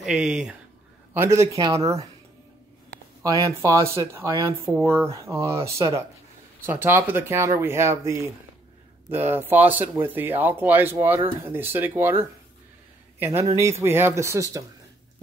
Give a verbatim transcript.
a under-the-counter ion faucet, ion four uh, setup. So on top of the counter we have the, the faucet with the alkalized water and the acidic water. And underneath we have the system.